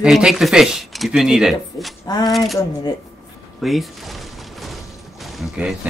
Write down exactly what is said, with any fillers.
Hey, take the fish if you need it. I don't need it. Please? Okay, thank